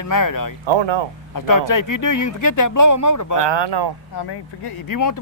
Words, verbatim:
Married, are you? Oh, no. I was no. about to say, if you do, you can forget that blower motor, but I know. I mean, forget if you want to